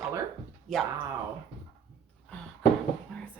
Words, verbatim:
color? Yeah. Wow. Oh, where is